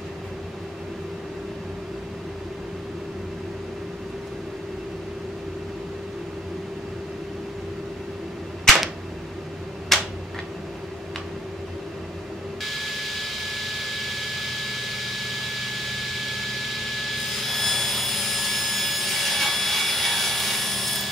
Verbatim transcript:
(no speech)